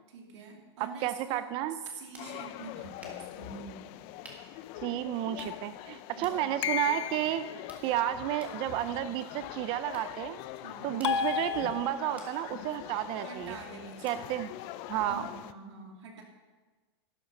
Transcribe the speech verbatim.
ठीक है, अब कैसे काटना है? सी मून शेप में। अच्छा, मैंने सुना है कि प्याज में जब अंदर बीच से चीरा लगाते हैं तो बीच में जो एक लंबा सा होता है ना, उसे हटा देना चाहिए कहते हैं। हाँ,